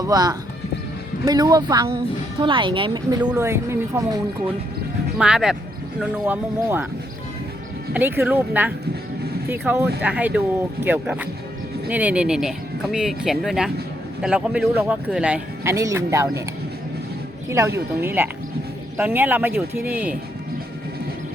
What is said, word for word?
ว่าไม่รู้ว่าฟังเท่าไหร่ไง ไม่, ไม่รู้เลยไม่มีข้อมูลคุณมาแบบนัวๆมั่วๆอันนี้คือรูปนะที่เขาจะให้ดูเกี่ยวกับนี่นี่นี่นี่เขามีเขียนด้วยนะแต่เราก็ไม่รู้หรอกว่าคืออะไรอันนี้ลินดาวเนี่ยที่เราอยู่ตรงนี้แหละตอนนี้เรามาอยู่ที่นี่